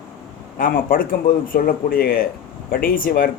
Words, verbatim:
நாம் படுக்கும்போது சொல்லக்கூடிய கடைசி வார்த்தை